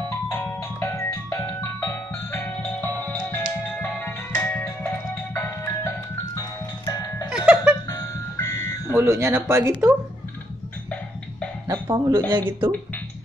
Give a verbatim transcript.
Mulutnya napa gitu? Napa mulutnya gitu?